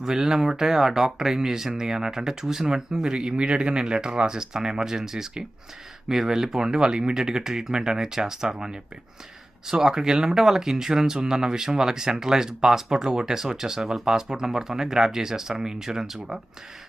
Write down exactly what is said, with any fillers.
వెళ్ళినప్పుడే ఆ డాక్టర్ ఏం చేసింది అన్నట్టు అంటే చూసిన వెంటనే మీరు ఇమీడియట్గా నేను లెటర్ రాసిస్తాను ఎమర్జెన్సీస్కి, మీరు వెళ్ళిపోండి, వాళ్ళు ఇమీడియట్గా ట్రీట్మెంట్ అనేది చేస్తారు అని చెప్పి. సో అక్కడికి వెళ్ళినప్పుడే వాళ్ళకి ఇన్సూరెన్స్ ఉందన్న విషయం వాళ్ళకి సెంట్రలైజ్డ్ పాస్పోర్ట్లో కొట్టేస్తే వచ్చేస్తుంది, వాళ్ళ పాస్పోర్ట్ నెంబర్తోనే గ్రాప్ చేసేస్తారు మీ ఇన్సూరెన్స్ కూడా.